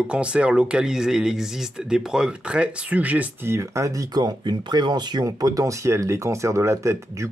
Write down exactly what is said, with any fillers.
Le cancer localisé, il existe des preuves très suggestives indiquant une prévention potentielle des cancers de la tête, du